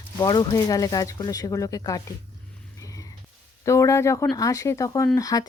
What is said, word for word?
বড় হয়ে গেলে গাছগুলো সেগুলোকে কাটি। তো ওরা যখন আসে তখন হাতে